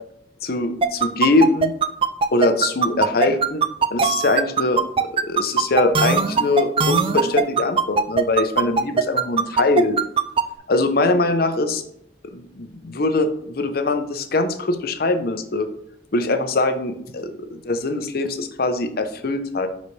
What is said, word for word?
zu, zu geben oder zu erhalten, dann ist es ja eigentlich eine, es ist ja eigentlich eine unvollständige Antwort, ne? Weil ich meine, Liebe ist einfach nur ein Teil. Also meiner Meinung nach ist, würde, würde, wenn man das ganz kurz beschreiben müsste, würde ich einfach sagen, der Sinn des Lebens ist quasi Erfülltheit.